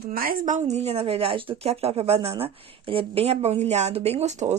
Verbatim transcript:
mais baunilha, na verdade, do que a própria banana. Ele é bem abaunilhado, bem gostoso.